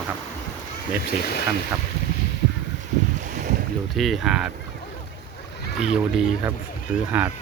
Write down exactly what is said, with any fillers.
ครับเอฟซีทุกท่านครับอยู่ที่หาด พี ยู ดี ครับหรือหาด